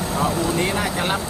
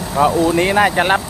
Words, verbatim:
ก็อูนี้น่าจะรับ